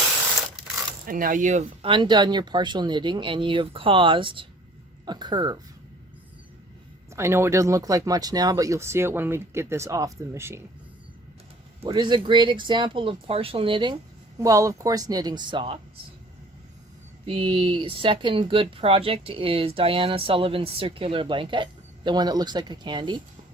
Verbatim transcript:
And now you have undone your partial knitting and you have caused a curve. I know it doesn't look like much now, but you'll see it when we get this off the machine. What is a great example of partial knitting? Well, of course, knitting socks. The second good project is Diana Sullivan's circular blanket, the one that looks like a candy.